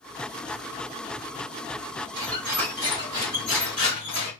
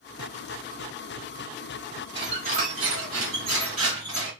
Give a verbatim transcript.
(no speech)